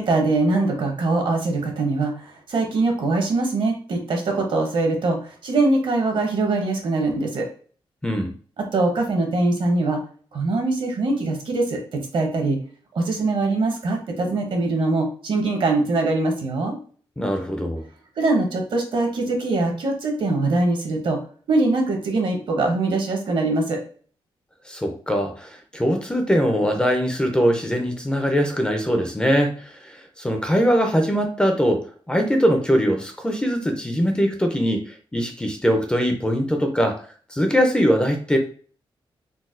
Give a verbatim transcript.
データで何度か顔を合わせる方には、最近よくお会いしますねっていった一言を添えると、自然に会話が広がりやすくなるんです。うん。あと、カフェの店員さんには、このお店雰囲気が好きですって伝えたり、おすすめはありますかって尋ねてみるのも親近感につながりますよ。なるほど。普段のちょっとした気づきや共通点を話題にすると、無理なく次の一歩が踏み出しやすくなります。そっか。共通点を話題にすると自然につながりやすくなりそうですね。その会話が始まった後、相手との距離を少しずつ縮めていくときに意識しておくといいポイントとか、続けやすい話題って